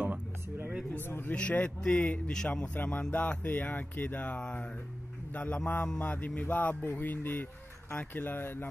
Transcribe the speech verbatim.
Sicuramente sono ricette, diciamo, tramandate anche da, dalla mamma di mio babbo, quindi anche la, la